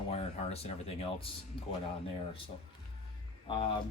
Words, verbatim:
wire and harness and everything else going on there. So um,